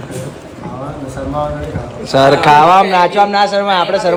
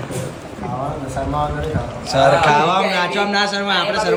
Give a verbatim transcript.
sir ખાવામાં નાચવામાં ના શર્મા આપણે